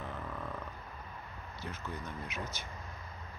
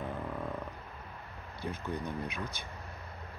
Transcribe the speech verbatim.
девушку я намежать.